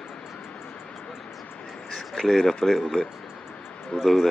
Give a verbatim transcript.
It's cleared up a little bit, although